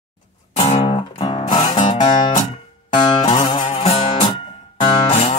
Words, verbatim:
(no speech)